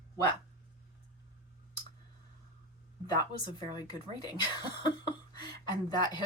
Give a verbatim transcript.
Well, that was a very good reading. And that